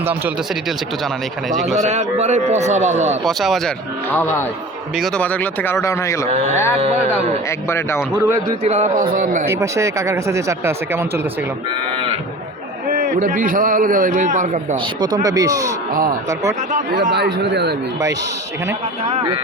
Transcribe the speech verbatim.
দাম চলতেছে ডিটেইলস একটু জানান এখানে যেগুলো আছে একবারে পচা বাজার পচা বাজার হ্যাঁ ভাই বিগত বাজারগুলো থেকে আরো ডাউন হয়ে গেল একবারে ডাউন একবারে ডাউন পুরো দুই তিন হাজার পাঁচ হাজার নাই এই পাশে কাকার কাছে যে চারটা আছে কেমন চলতেছে এগুলো ওটা বিশ হাজার হলে দেওয়া যাবে পার কাটটা প্রথমটা বিশ হ্যাঁ তারপর এটা বাইশ হলে দেওয়া যাবে বাইশ এখানে